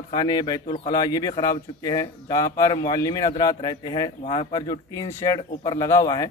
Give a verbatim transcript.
खाने, बैतुल खला ये भी ख़राब हो चुके हैं। जहाँ पर मुअल्लिमीन हज़रात रहते हैं वहाँ पर जो टीन शेड ऊपर लगा हुआ है